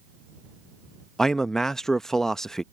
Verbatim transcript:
I am a master of philosophy.